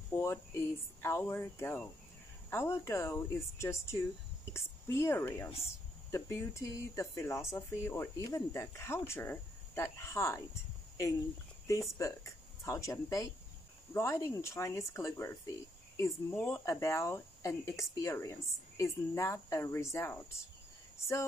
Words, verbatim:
What is our goal? Our goal is just to experience the beauty, the philosophy, or even the culture that hide in this book, Cao Chen Bei. Writing Chinese calligraphy is more about an experience, it's not a result. So